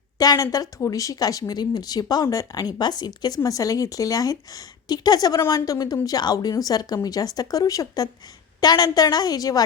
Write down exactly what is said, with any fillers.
त्यानंतर थोडीशी काश्मीरी मिरची पावडर आणि बस इतकेच मसाले घेतलेले आहेत. तिखटाचं प्रमाण तुम्ही तुमच्या आवडीनुसार कमी जास्त करू शकतात. त्यानंतर ना हे जे